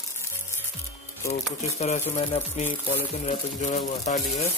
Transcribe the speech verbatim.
तो कुछ इस तरह से मैंने अपनी पॉलीथीन रैपिंग जो है वो हटा ली है।